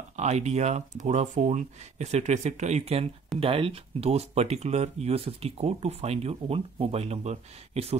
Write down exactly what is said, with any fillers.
Idea, Vodafone, et cetera, et cetera. You can dial those particular U S S D code to find your own mobile number. It's so